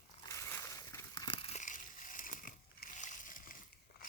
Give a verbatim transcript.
(no speech)